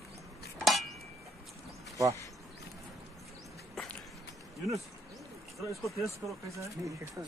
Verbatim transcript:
वाह यूनुस, जरा इसको टेस्ट करो कैसा है।